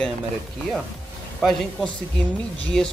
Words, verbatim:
câmera aqui, ó, para a gente conseguir medir esse